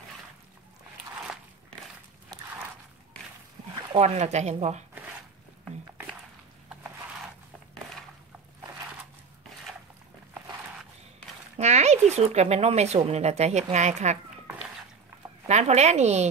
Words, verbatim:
อ่อนเราจะเห็นบ่ง่ายที่สุดกับเป็นนมไม่สมนี่เราจะเฮ็ดง่ายคักร้านพอแล้วนี่